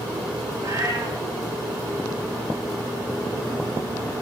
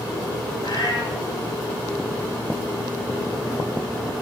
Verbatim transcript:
(no speech)